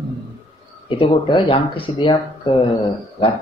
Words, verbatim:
එතකොට යම්කිසි දෙයක්